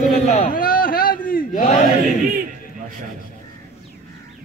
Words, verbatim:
माशाअल्लाह।